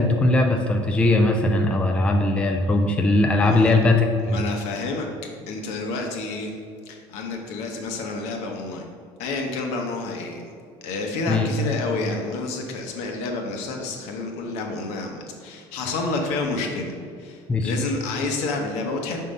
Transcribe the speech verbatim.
تكون لعبة استراتيجية مثلا أو ألعاب اللي هي البرو، مش الألعاب اللي هي الباتل. ما انا فاهمك، انت دلوقتي ايه، عندك دلوقتي مثلا لعبه اونلاين ايا كان بقى نوعها ايه. آه، في لعب ماشي. كتيره قوي يعني من غير ذكر اسماء اللعبه بنفسها، بس خلينا نقول لعبه اونلاين عامه حصل لك فيها مشكله، ماشي. لازم عايز تلعب اللعبه وتحل